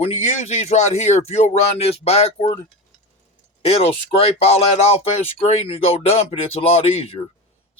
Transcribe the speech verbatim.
when you use these right here, if you'll run this backward, it'll scrape all that off that screen and go dump it. It's a lot easier.